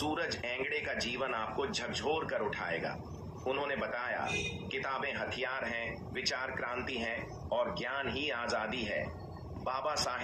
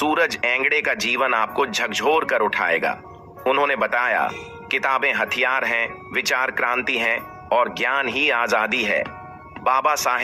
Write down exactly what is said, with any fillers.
सूरज एंगड़े का जीवन आपको झकझोर कर उठाएगा। उन्होंने बताया, किताबें हथियार हैं, विचार क्रांति हैं और ज्ञान ही आजादी है। बाबा साहेब